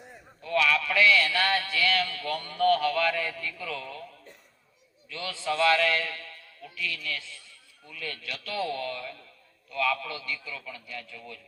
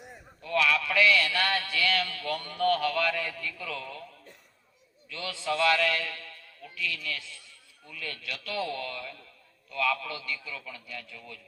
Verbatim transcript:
તો આપણે એના જેમ ગોમનો હવારે દીકરો જો સવારે ઉઠીને સ્કૂલે જતો હોય તો આપણો દીકરો પણ ત્યાં જવો જોઈએ।